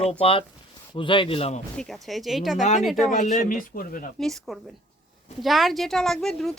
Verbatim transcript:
পাট বুঝাই দিলাম। ঠিক আছে, এই যে এইটা দেখেন, এটা পারলে মিস করবেন, আপনি মিস করবেন। যার যেটা লাগবে দ্রুত